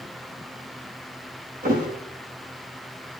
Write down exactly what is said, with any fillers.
(no speech)